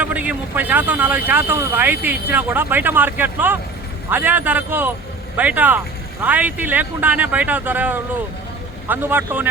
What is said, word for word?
ఇప్పటికి ముప్పై శాతం నలభై శాతం రాయితీ ఇచ్చినా కూడా బయట మార్కెట్లో అదే ధరకు బయట రాయితీ లేకుండానే బయట ధరలు అందుబాటులో